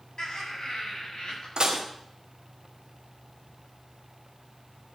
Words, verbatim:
(no speech)